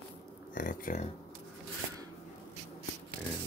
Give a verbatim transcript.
Evet be.